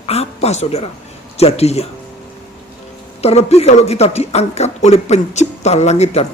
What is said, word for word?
Apa saudara jadinya? Terlebih kalau kita diangkat oleh pencipta langit dan